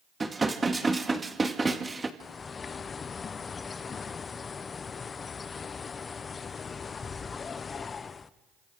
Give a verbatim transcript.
(no speech)